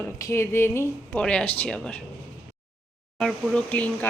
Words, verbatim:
খেয়ে দিয়ে নিই, পরে আসছি আবার। আর পুরো ক্লিন